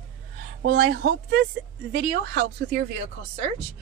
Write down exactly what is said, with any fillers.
Well, I hope this video helps with your vehicle search.